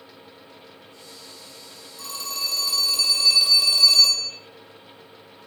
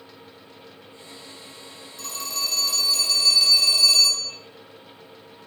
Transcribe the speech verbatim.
(no speech)